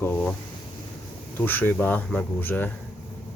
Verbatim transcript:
koło. Tu szyba na górze.